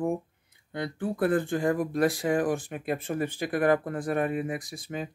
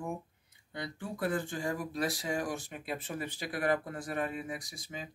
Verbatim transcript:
वो to colour जो है वो ब्लश है और उसमें कैप्सूल लिपस्टिक अगर आपको नज़र आ रही है। नेक्स्ट इसमें